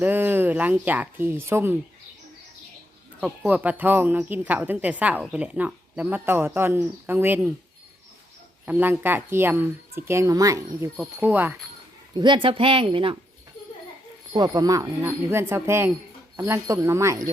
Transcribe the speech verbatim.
เด้อหลังจากที่ส้มครอบครัวปลาทองเนาะกินข้าวตั้งแต่เช้าไปเลยเนาะแล้วมาต่อตอนกลางเว้นกำลังกะเกียมสีแกงหน่อไม้อยู่ครอบครัวอยู่เพื่อนเช้าแพงไปเนาะครัวปลาเมาเนี่ยเนาะอยู่เพื่อนเช้าแพงกำลังต้มหน่อไม้อยู่